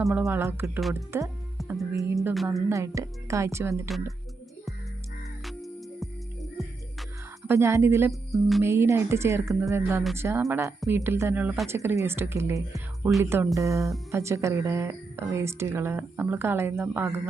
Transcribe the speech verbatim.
നമ്മൾ വളമൊക്കെ ഇട്ട് കൊടുത്ത് അത് വീണ്ടും നന്നായിട്ട് കായ്ച്ച് വന്നിട്ടുണ്ട്. അപ്പോൾ ഞാനിതിൽ മെയിനായിട്ട് ചേർക്കുന്നത് എന്താണെന്ന് വെച്ചാൽ നമ്മുടെ വീട്ടിൽ തന്നെയുള്ള പച്ചക്കറി വേസ്റ്റൊക്കെ ഇല്ലേ, ഉള്ളിത്തൊണ്ട്, പച്ചക്കറിയുടെ വേസ്റ്റുകൾ, നമ്മൾ കളയുന്ന ഭാഗങ്ങൾ